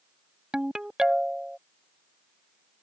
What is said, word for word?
(no speech)